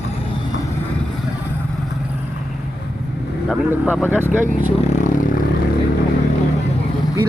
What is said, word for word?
Daming nagpapagas guys. So.